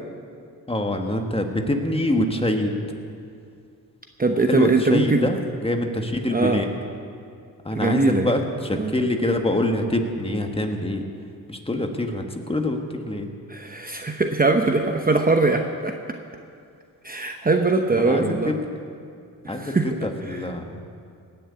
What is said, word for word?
اه، اللي هو انت بتبني وتشيد. طب طب حلو انت التشييد ممكن. ده جاي من تشييد البناء. اه، انا عايزك جميلة. بقى تشكل اه. لي كده، بقول لي هتبني ايه، هتعمل ايه. مش تقول لي هتطير، هتسيب كل ده وتطير ليه؟ يا عم انا أنا حر يا عم. حب انا ما انا الطيران عايزك والله. تبدع، عايزك تبدع في ال-